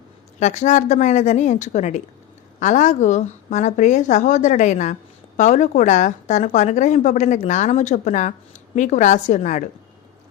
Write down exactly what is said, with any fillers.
రక్షణార్థమైనదని ఎంచుకొనడి. అలాగూ మన ప్రియ సహోదరుడైన పౌలు కూడా తనకు అనుగ్రహింపబడిన జ్ఞానము చొప్పున మీకు వ్రాసి ఉన్నాడు.